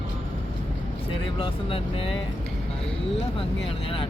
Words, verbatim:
ചെറിയ ബ്ലോസം തന്നെ നല്ല ഭംഗിയാണ്. ഞാൻ